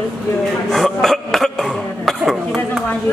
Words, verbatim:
She doesn't want you